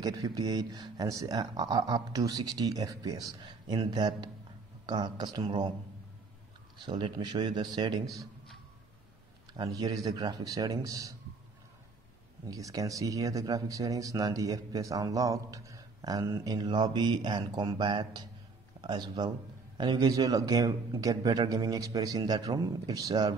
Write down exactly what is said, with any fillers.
get fifty-eight and uh, up to sixty F P S in that uh, custom ROM. So let me show you the settings, and here is the graphic settings. You can see here the graphic settings, ninety F P S unlocked, and in lobby and combat as well. And you guys will game, get better gaming experience in that room. It's uh,